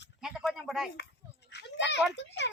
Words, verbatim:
งั้นจะคนยังบ่ได้จักคน